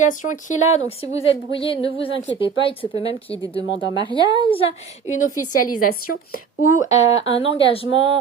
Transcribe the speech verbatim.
qu'il a, donc si vous êtes brouillé, ne vous inquiétez pas, il se peut même qu'il y ait des demandes en mariage, une officialisation ou euh, un engagement